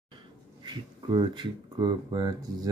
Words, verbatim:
Chico, Chico, Batizado.